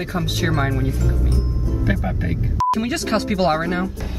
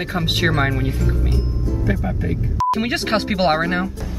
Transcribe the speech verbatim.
It comes to your mind when you think of me. Peppa Pig. Can we just cuss people out right now?